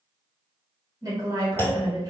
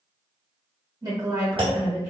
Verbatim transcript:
Nikolai Parfenovich